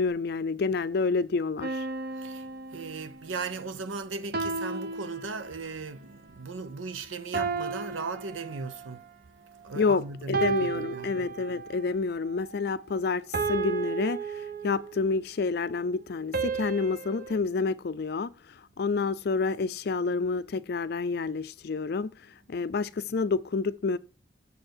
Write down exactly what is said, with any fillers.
Yani genelde öyle diyorlar. Ee, yani o zaman demek ki sen bu konuda e, bunu bu işlemi yapmadan rahat edemiyorsun. Öyle Yok edemiyorum. Yani. Evet evet edemiyorum. Mesela pazartesi günleri yaptığım ilk şeylerden bir tanesi kendi masamı temizlemek oluyor. Ondan sonra eşyalarımı tekrardan yerleştiriyorum. Ee, başkasına dokundurtmuyorum.